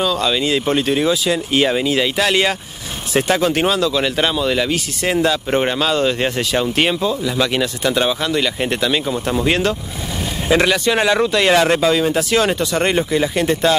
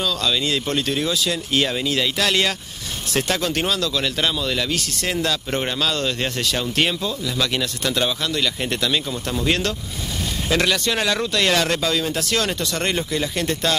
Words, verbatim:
Avenida Hipólito Yrigoyen y Avenida Italia. Se está continuando con el tramo de la bicisenda programado desde hace ya un tiempo. Las máquinas están trabajando y la gente también, como estamos viendo. En relación a la ruta y a la repavimentación, estos arreglos que la gente está